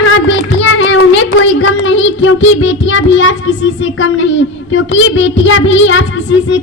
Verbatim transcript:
यहाँ बेटियां हैं उन्हें कोई गम नहीं, क्योंकि बेटियां भी आज किसी से कम नहीं, क्योंकि बेटियां भी आज किसी से